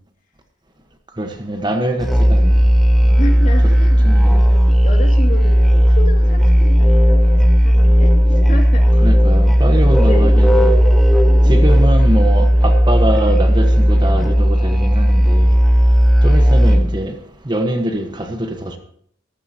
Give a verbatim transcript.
그러시네. 남의 같지가 않네. 여자친구들은 푸드도 사주니까. 그러니까요. 빨리 온다고 하긴. 지금은 뭐 아빠가 남자친구다 이러고 다니긴 하는데 좀 있으면 이제 연예인들이 가수들이 더